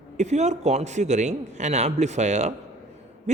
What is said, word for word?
If you are configuring an amplifier,